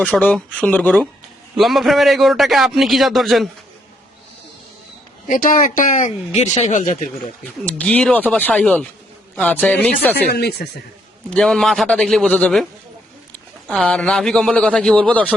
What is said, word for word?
ছোট সুন্দর গরু, লম্বা ফ্রেমের এই গরুটাকে আপনি কি জাত ধরছেন? এটা একটা গির শাহিওয়াল জাতের গরু, গির অথবা শাহিওয়াল। আচ্ছা, মিক্স আছে, মিক্স আছে, যেমন মাথাটা দেখলে বোঝা যাবে। আর নাভি কম্বলের কথা কি বলবো দর্শক।